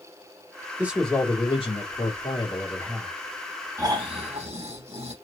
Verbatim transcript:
This was all the religion that Lord Pliable ever had.